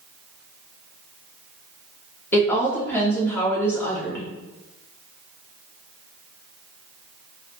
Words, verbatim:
It all depends on how it is uttered.